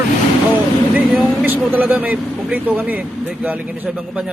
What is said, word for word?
Oh, hindi, yung mismo talaga may kumplito kami. Dahil galing kami sa ibang kumpanya.